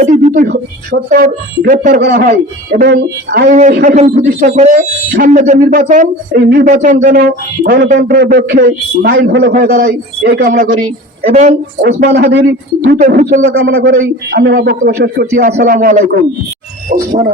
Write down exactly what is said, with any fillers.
দ্রুত সত্তর গ্রেপ্তার করা হয় এবং আইনের শাসন প্রতিষ্ঠা করে সামনে যে নির্বাচন, এই নির্বাচন যেন গণতন্ত্রের পক্ষে মাইল ফলক হয়ে দাঁড়ায়, এই কামনা করি এবং ওসমান হাদির দ্রুত সুস্থতা কামনা করেই আমি আমার বক্তব্য শেষ করছি। আসসালামু আলাইকুম। ওসমান